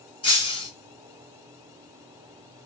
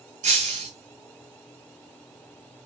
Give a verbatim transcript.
(no speech)